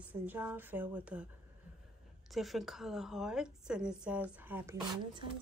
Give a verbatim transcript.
And jar filled with the different color hearts, and it says Happy Valentine's